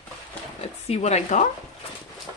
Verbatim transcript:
Let's see what I got.